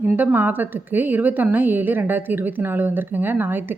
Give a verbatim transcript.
இந்த மாதத்துக்கு இருபத்தொன்று ஏழு ரெண்டாயிரத்தி இருபத்தி நாலு வந்திருக்குங்க ஞாயிற்று